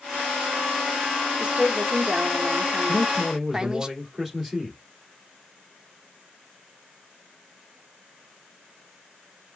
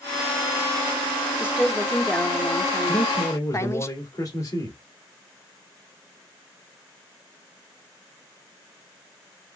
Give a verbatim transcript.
She stood looking down a long time. Next morning was Finally, the morning of Christmas Eve.